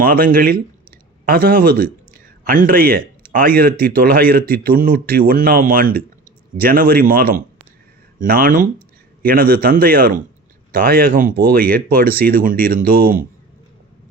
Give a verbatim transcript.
மாதங்களில், அதாவது அன்றைய ஆயிரத்தி தொள்ளாயிரத்தி தொண்ணூற்றி ஒன்றாம் ஆண்டு ஜனவரி மாதம் நானும் எனது தந்தையாரும் தாயகம் போக ஏற்பாடு செய்து கொண்டிருந்தோம்.